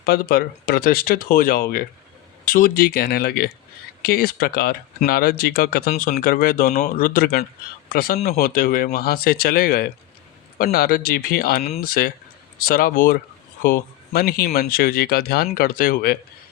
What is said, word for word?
पद पर प्रतिष्ठित हो जाओगे। सूत जी कहने लगे कि इस प्रकार नारद जी का कथन सुनकर वे दोनों रुद्रगण प्रसन्न होते हुए वहाँ से चले गए और नारद जी भी आनंद से सराबोर हो मन ही मन शिव जी का ध्यान करते हुए